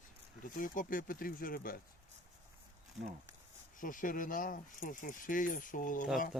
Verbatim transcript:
То то є копія Петрів Жеребець. Ну. Що ширина, що, що шия, що голова. Так, так.